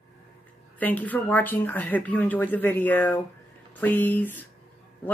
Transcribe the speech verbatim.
Thank you for watching. I hope you enjoyed the video. Please